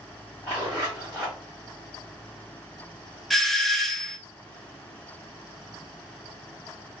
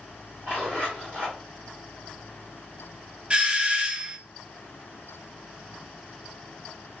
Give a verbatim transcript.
(no speech)